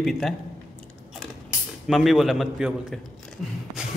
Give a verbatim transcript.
पीता है, मम्मी बोला मत पियो बोल के।